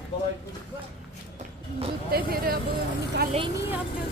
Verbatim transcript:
जूते फिर अब निकाले ही नहीं आपने।